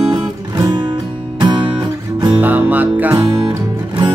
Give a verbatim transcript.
tamatkan